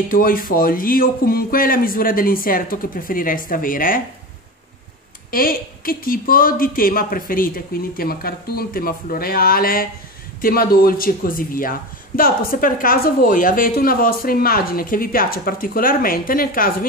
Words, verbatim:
o i fogli, o comunque la misura dell'inserto che preferireste avere, e che tipo di tema preferite, quindi tema cartoon, tema floreale, tema dolce e così via. Dopo, se per caso voi avete una vostra immagine che vi piace particolarmente, nel caso vi